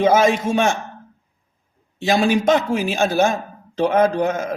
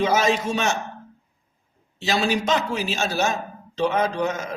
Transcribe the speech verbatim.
doaikum yang menimpaku ini adalah doa-doa